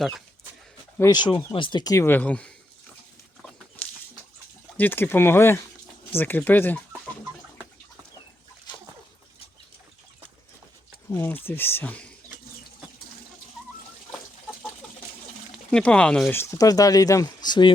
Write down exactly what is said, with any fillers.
Так, вийшов ось такий вигул. Дітки допомогли закріпити. Ось і все. Непогано вийшло. Тепер далі йдемо своїм